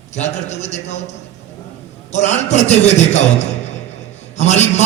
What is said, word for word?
क्या करते हुए देखा होता? कुरान पढ़ते हुए देखा होता। हमारी